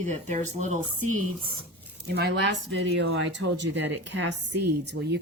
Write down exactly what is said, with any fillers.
that there's little seeds. In my last video, I told you that it casts seeds. Well, you